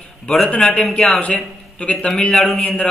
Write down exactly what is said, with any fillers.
ભરતનાટ્યમ ક્યાં આવશે? તો કે તમિલનાડુની અંદર